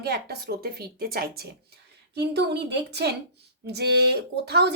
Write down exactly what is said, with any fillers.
একটা স্রোতে ফিরতে চাইছে, কিন্তু উনি দেখছেন যে কোথাও